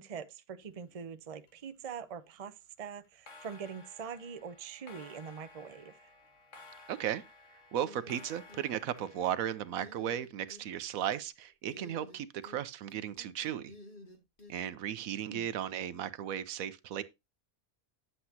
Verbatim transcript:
tips for keeping foods like pizza or pasta from getting soggy or chewy in the microwave? Okay. Well, for pizza, putting a cup of water in the microwave next to your slice, it can help keep the crust from getting too chewy. And reheating it on a microwave safe plate